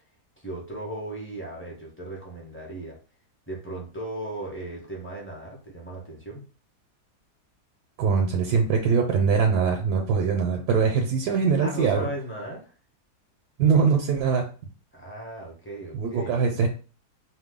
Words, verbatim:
¿Qué otro hobby? A ver, yo te recomendaría. De pronto eh, el tema de nadar, ¿te llama la atención? Cónchale, siempre he querido aprender a nadar, no he podido nadar, pero ejercicio en general Ah, ¿no sí hago. sabes nadar? No, no sé nadar, Ah, ok, muy ok. pocas veces.